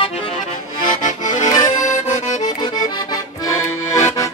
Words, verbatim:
(no speech)